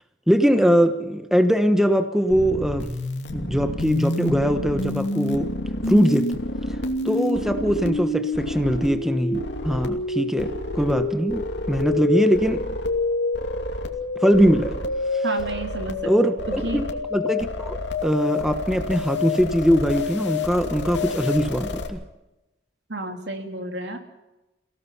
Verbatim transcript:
लेकिन अ, at the end जब आपको वो अ, जो आपकी जो आपने उगाया होता है और जब आपको वो फ्रूट देता है, तो उससे आपको वो सेंस ऑफ सैटिस्फैक्शन मिलती है कि नहीं, हाँ, ठीक है, कोई बात नहीं, मेहनत लगी है लेकिन फल भी मिला है। हाँ, मैं ये समझ और सकती हूँ क्योंकि लगता है कि अ, आपने अपने हाथों से चीज़ें उगाई होती हैं ना, उनका उनका कुछ अलग ही स्वाद होता है। हाँ, सही बोल रहे हैं आप।